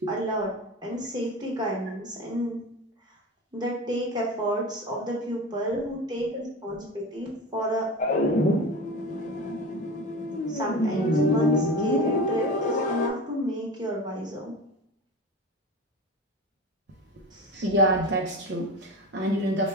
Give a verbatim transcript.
alert and safety guidance, and that take efforts of the pupil who take responsibility for a sometimes one scary trip is enough to make you wiser. Yeah, that's true. And during the